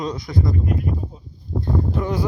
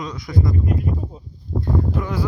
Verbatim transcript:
Щось надумав.